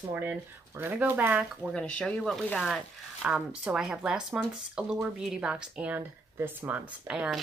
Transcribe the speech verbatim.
morning. We're gonna go back, we're gonna show you what we got. Um, so I have last month's Allure beauty box and this month's, and